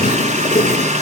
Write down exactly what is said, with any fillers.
(no speech)